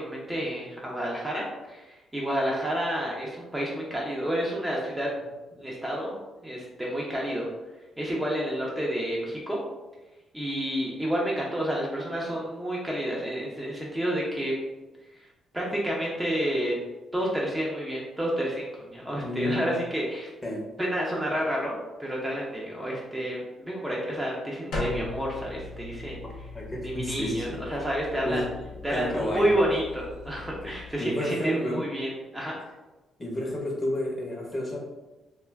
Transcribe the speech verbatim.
Realmente a Guadalajara, y Guadalajara es un país muy cálido, bueno, es una ciudad, estado, este, muy cálido. Es igual en el norte de México, y igual me encantó, o sea, las personas son muy cálidas, en, en el sentido de que prácticamente todos te reciben muy bien, todos te reciben con o este, ahora sí que Sí. pena sonar raro, pero realmente, o este, vengo por aquí, o sea, te dicen de mi amor, ¿sabes? Te dicen Ok, de mi sí, niño, sí. o sea, ¿sabes? Te hablan, Es, te está hablan muy kawaii. bonito, se Y por siente, se siente muy ejemplo, bien, ajá. y por ejemplo estuve eh, hace dos años